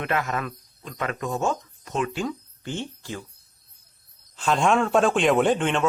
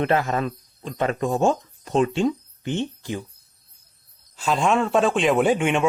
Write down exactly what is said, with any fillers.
দুটা সাধাৰণ উৎপাদকটো হ'ব ফৰ্টিন পি কিউ। সাধাৰণ উৎপাদক উলিয়াবলৈ দুই নম্বৰ